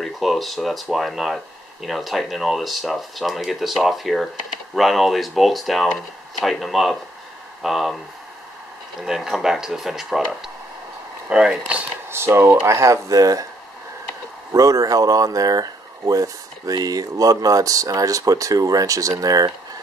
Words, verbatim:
pretty close, so that's why I'm not, you know, tightening all this stuff. So I'm going to get this off here, run all these bolts down, tighten them up, um, and then come back to the finished product. Alright, so I have the rotor held on there with the lug nuts, and I just put two wrenches in there